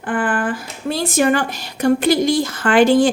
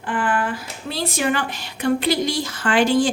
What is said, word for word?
uh means you're not completely hiding it